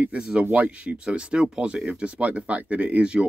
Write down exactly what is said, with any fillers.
This is a white sheep, so it's still positive despite the fact that it is your